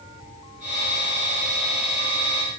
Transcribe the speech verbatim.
(no speech)